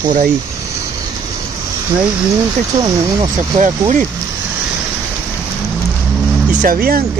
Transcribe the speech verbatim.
por ahí. No hay ningún techo donde uno se pueda cubrir. Y sabían que